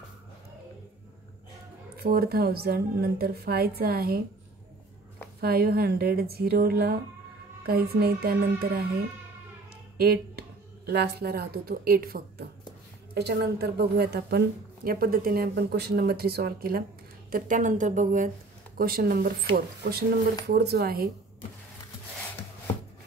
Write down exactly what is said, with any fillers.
Four thousand, नंतर फायचं आहे five hundred, झिरोला काहीच नाही, त्यानंतर आहे एट, लास्टला राहतो तो एट फक्त. त्याच्यानंतर बघूयात आपण या पद्धतीने आपण क्वेश्चन नंबर थ्री सॉल्व केला. तर त्यानंतर बघूयात question number four. Question number four जो आहे